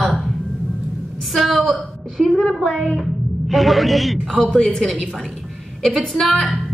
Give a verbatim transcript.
So she's gonna play, and we're just, hopefully it's gonna be funny. If it's not,